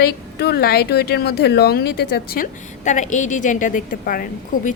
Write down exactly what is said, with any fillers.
একটু লাইট ওয়েটের মধ্যে লং নিতে চাচ্ছেন তারা এই ডিজাইনটা দেখতে পারেন, খুবই